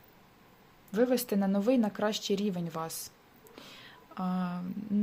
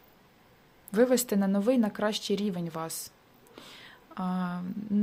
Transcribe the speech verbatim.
вивести на новий, на кращий рівень вас.